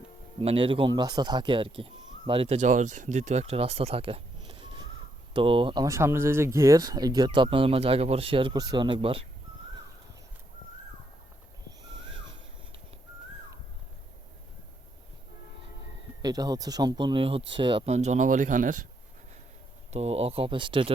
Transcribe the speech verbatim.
মানে এরকম রাস্তা থাকে আর কি, বাড়িতে যাওয়ার দ্বিতীয় একটা রাস্তা থাকে। তো আমার সামনে যে যে ঘের, এই ঘের তো আপনাদের মাঝে আগে পরে শেয়ার করছি অনেকবার। এটা হচ্ছে সম্পূর্ণ হচ্ছে আপনার জনাব আলী খানের, তো অকপ স্টেটের